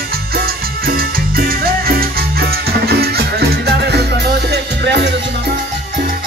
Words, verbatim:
(no speech)